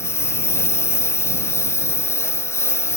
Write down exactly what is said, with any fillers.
(no speech)